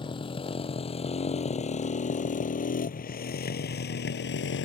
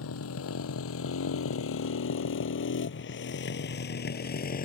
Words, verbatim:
(no speech)